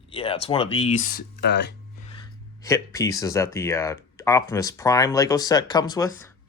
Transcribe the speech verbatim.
Yeah, it's one of these uh, hip pieces that the uh, Optimus Prime Lego set comes with.